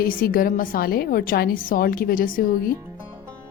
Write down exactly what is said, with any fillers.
इसी गरम मसाले और चाइनीज़ सॉल्ट की वजह से होगी।